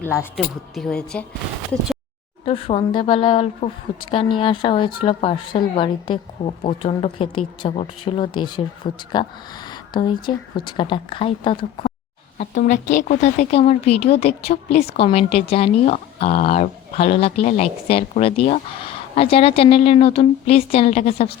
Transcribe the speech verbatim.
লাস্টে ভর্তি হয়েছে। তো তো সন্ধেবেলায় অল্প ফুচকা নিয়ে আসা হয়েছিল পার্সেল বাড়িতে, খুব প্রচণ্ড খেতে ইচ্ছা করছিল দেশের ফুচকা। তো এই যে ফুচকাটা খাই ততক্ষণ। আর তোমরা কে কোথা থেকে আমার ভিডিও দেখছো প্লিজ কমেন্টে জানিও, আর ভালো লাগলে লাইক শেয়ার করে দিও, আর যারা চ্যানেলে নতুন প্লিজ চ্যানেলটাকে সাবস্ক্রাইব